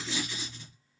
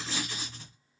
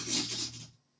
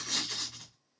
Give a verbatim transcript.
(no speech)